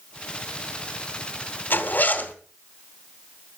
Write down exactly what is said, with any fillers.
(no speech)